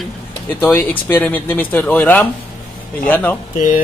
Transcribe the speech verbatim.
Ito ay experiment ni Mister Oiram. Ayan, no? Okay.